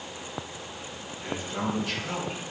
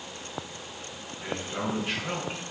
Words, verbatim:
His knowledge felt